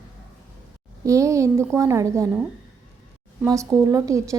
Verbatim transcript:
ఏ ఎందుకు అని అడిగాను. మా స్కూల్లో టీచర్